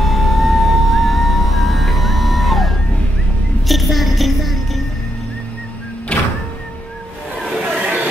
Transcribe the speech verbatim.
Exotic, exotic.